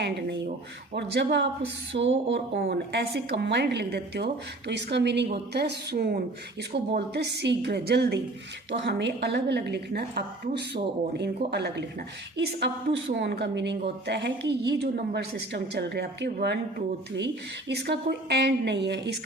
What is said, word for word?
And नहीं हो। और जब आप सो और ऑन ऐसे कंबाइंड लिख देते हो तो इसका मीनिंग होता है सून, इसको बोलते हैं शीघ्र, जल्दी। तो हमें अलग अलग लिखना, अप टू सो ऑन, इनको अलग लिखना। इस अप टू सो ऑन का मीनिंग होता है कि ये जो नंबर सिस्टम चल रहे हैं आपके वन टू थ्री, इसका कोई एंड नहीं है, इसका